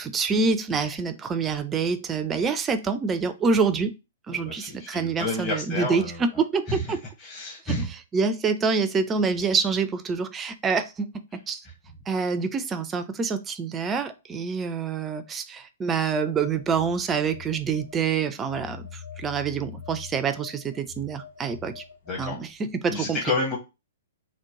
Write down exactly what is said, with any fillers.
tout de suite. On avait fait notre première date, heu, bah, il y a sept ans d'ailleurs aujourd'hui. Ah bah, Aujourd'hui, c'est c'est notre c'est bon anniversaire de de anniversaire, date. heu, ouais. Il y a sept ans il y a sept ans, ma vie a changé pour toujours. Heu, heu, du coup, c'est ça, on s'est rencontrés sur Tinder et heu, ma bah, mes parents savaient que je datais, enfin voilà, je leur avais dit bon, je pense qu'ils savaient pas trop ce que c'était Tinder à l'époque, hein, D'accord. ils avaient pas Mais trop c'était quand compris. même